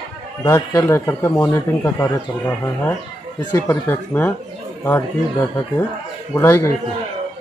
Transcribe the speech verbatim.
बैठ के लेकर के मॉनिटरिंग का कार्य चल रहा है। इसी परिप्रेक्ष्य में आज की बैठक बुलाई गई थी।